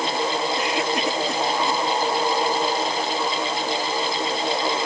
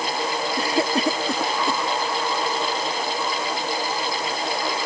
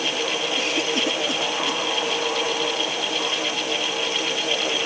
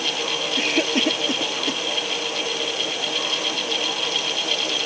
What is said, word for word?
(no speech)